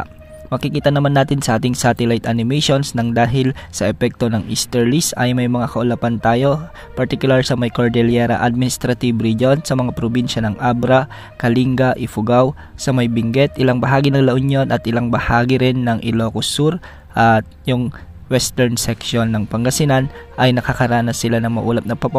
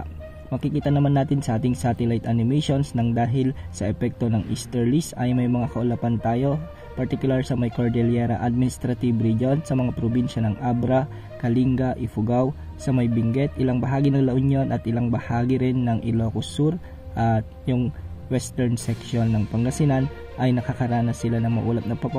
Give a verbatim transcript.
Makikita naman natin sa ating satellite animations nang dahil sa epekto ng easterlies ay may mga kaulapan tayo, particular sa may Cordillera Administrative Region, sa mga probinsya ng Abra, Kalinga, Ifugao, sa may Benguet, ilang bahagi ng La Union at ilang bahagi rin ng Ilocos Sur, at yung western section ng Pangasinan ay nakakaranas sila ng maulap na